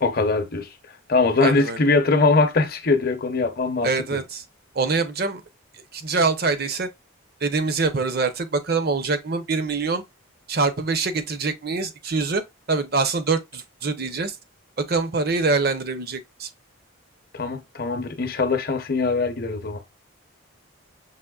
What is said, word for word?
O kadar diyorsun. Tamam, o zaman Aynen riskli öyle. bir yatırım olmaktan çıkıyor. Direkt onu yapmam Evet mantıklı. evet. Onu yapacağım. İkinci altı ayda ise dediğimizi yaparız artık. Bakalım olacak mı? Bir milyon çarpı beşe getirecek miyiz? iki yüzü. Tabii aslında dört yüzü diyeceğiz. Bakalım parayı değerlendirebilecek miyiz? Tamam, tamamdır. İnşallah şansın yaver gider o zaman.